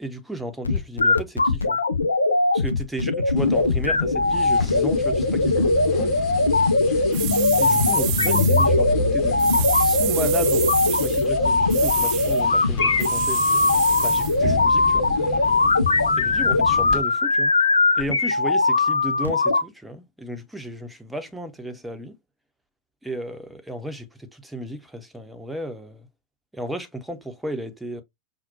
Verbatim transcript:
Et du coup, j'ai entendu, je me dis: «Mais en fait, c'est qui?» tu vois? Parce que tu étais jeune, tu vois, tu es en primaire, tu as sept piges, six ans, tu vois, tu sais pas qui c'est. Et du coup, mon frère, il s'est mis genre à écouter de sous malade, donc en plus, moi qui dirais que automatiquement, on m'a fait fréquenter. Bah, j'écoutais cette musique, tu vois. Et je lui dis: «Mais en fait, il chante bien de fou», tu vois. Et en plus, je voyais ses clips de danse et tout, tu vois. Et donc, du coup, j'ai je me suis vachement intéressé à lui. Et, heu, et en vrai, j'ai écouté toutes ses musiques presque, hein. Et en vrai, heu, et en vrai, je comprends pourquoi il a été